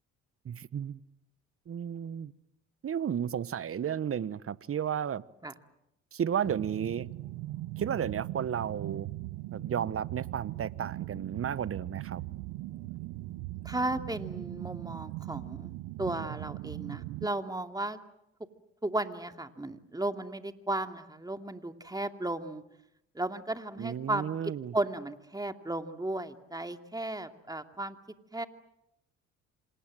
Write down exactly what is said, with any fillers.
อืมนี่ผมสงสัยเรื่องหนึ่งนะครับพี่ว่าแบบค่ะคิดว่าเดี๋ยวนี้คิดว่าเดี๋ยวเนี้ยคนเราแบบยอมรับในความแตกต่างกันมากกว่าเดิมไหมครับถ้าเป็นมุมมองของตัวเราเองนะเรามองว่าทุกทุกวันเนี้ยค่ะเหมือนโลกมันไม่ได้กว้างนะคะโลกมันดูแคบลงแล้วมันก็ทำอืให้ความคิดคนมน่ะมันแคบลงด้วยใจแคบอ่าความคิดแคบ